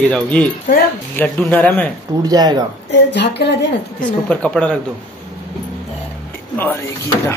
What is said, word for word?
रहोगी लड्डू नरम है, टूट जाएगा। झाँक के ला दे ना, इसके ऊपर कपड़ा रख दो और एक हीरा।